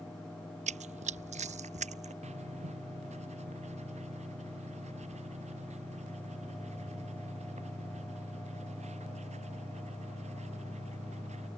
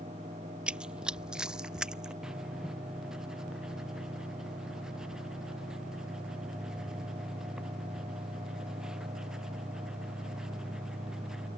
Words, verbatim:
(no speech)